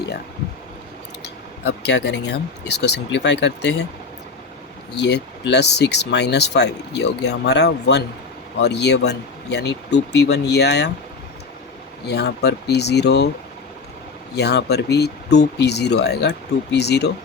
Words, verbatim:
या अब क्या करेंगे हम इसको सिंप्लीफाई करते हैं। ये प्लस सिक्स माइनस फाइव ये हो गया हमारा वन और ये वन यानी टू पी वन ये आया, यहाँ पर पी ज़ीरो, यहाँ पर भी टू पी ज़ीरो आएगा, टू पी ज़ीरो